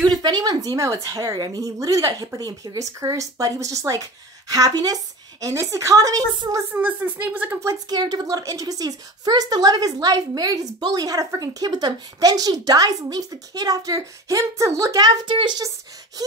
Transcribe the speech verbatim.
Dude, if anyone's emo, it's Harry. I mean, he literally got hit by the Imperius Curse, but he was just like, happiness in this economy? Listen, listen, listen. Snape was a complex character with a lot of intricacies. First, the love of his life married his bully and had a freaking kid with him. Then she dies and leaves the kid after him to look after. It's just, he